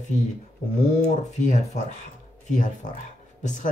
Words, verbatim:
في أمور فيها الفرحة، فيها الفرحة. بس